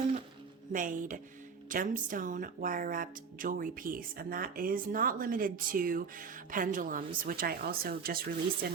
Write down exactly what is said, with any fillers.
made gemstone wire wrapped jewelry piece, and that is not limited to pendulums, which I also just released in